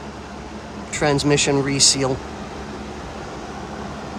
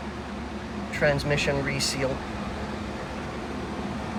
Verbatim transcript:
Transmission reseal.